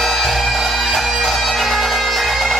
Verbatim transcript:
(no speech)